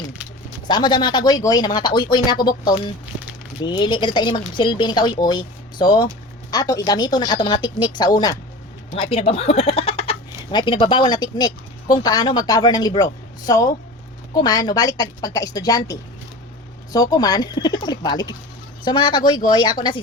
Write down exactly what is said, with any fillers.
Sama dyan mga kagoy-goy na mga kauy-uy na kubukton, dili kadto tayo ni magsilbi ni kauy-uy. So ato igamito ng ato mga teknik sa una, mga ipinagbabawal mga ipinagbabawal na teknik kung paano mag-cover ng libro. So kuman no balik tag pagka-estudyante. So kuman balik-balik. So mga kagoy-goy, ako na si